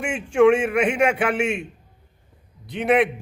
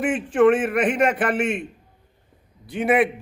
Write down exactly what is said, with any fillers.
ਦੀ ਝੋਲੀ ਰਹੀ ਨਾ ਖਾਲੀ ਜਿਹਨੇ